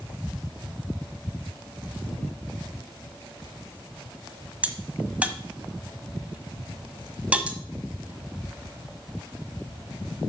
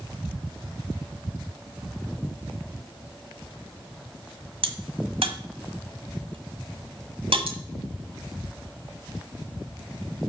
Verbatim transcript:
(no speech)